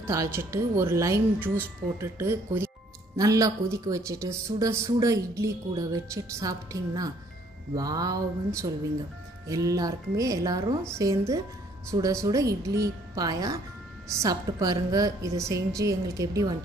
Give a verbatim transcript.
தாளிச்சிட்டு ஒரு Lime juice போட்டுட்டு கொதி நல்லா கொதிக்க வச்சுட்டு சுட சுட இட்லி கூட வச்சுட்டு சாப்பிட்டிங்கன்னா வாவ்னு சொல்வீங்க. எல்லாருக்குமே எல்லோரும் சேர்ந்து சுட சுட இட்லி பாயா சாப்பிட்டு பாருங்கள். இதை செஞ்சு எங்களுக்கு எப்படி வந்து